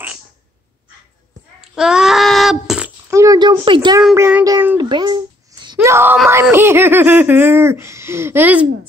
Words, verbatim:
Ah! No, my mirror! It is